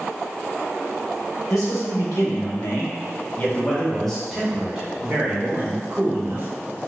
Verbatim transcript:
This was the beginning of May, yet the weather was temperate, variable, and cool enough.